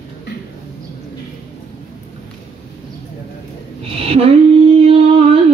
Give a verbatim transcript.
حي